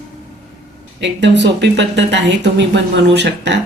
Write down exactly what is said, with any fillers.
एकदम सोपी पद्धत आहे, तुम्ही पण बनवू शकता.